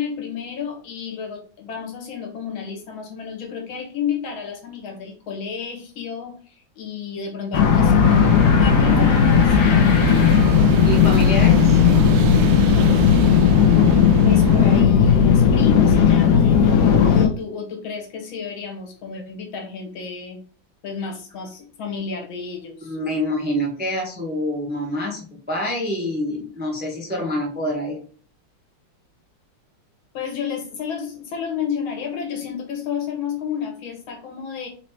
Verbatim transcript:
el primero y luego vamos haciendo como una lista más o menos. Yo creo que hay que invitar a las amigas del colegio y de pronto algunas ¿Y familiares? pues por ahí las primas y ya. ¿O tú, o tú crees que sí deberíamos como invitar gente pues más, más familiar de ellos? Me imagino que a su mamá, a su papá y no sé si su hermano podrá ir. Pues yo les, se los, se los mencionaría, pero yo siento que esto va a ser más como una fiesta como de